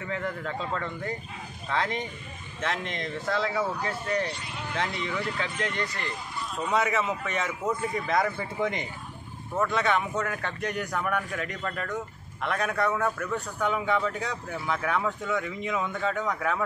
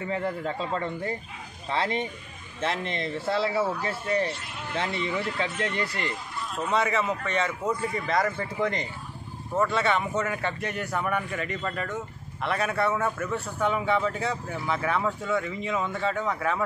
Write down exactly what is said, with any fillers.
మీద అది దక్కలపడి ఉంది. కానీ దాన్ని విశాలంగా ఒగ్గేస్తే దాన్ని ఈరోజు కబ్జా చేసి సుమారుగా ముప్పై ఆరు కోట్లకి బేరం పెట్టుకొని టోటల్గా అమ్ముకోవడానికి కబ్జా చేసి అమ్మడానికి రెడీ పడ్డాడు. అలాగని కాకుండా ప్రభుత్వ స్థలం కాబట్టిగా మా గ్రామస్తులు రెవెన్యూలో ఉంది కాబట్టి మా గ్రామ